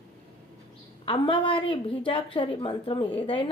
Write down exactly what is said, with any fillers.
అమ్మవారి బీజాక్షరి మంత్రం ఏదైనా